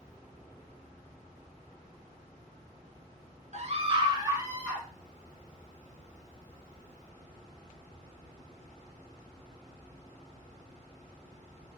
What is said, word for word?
(no speech)